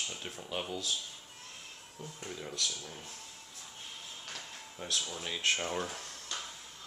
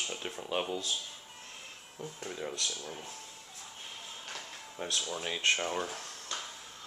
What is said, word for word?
at different levels. Oh, maybe they're the same room. Nice ornate shower.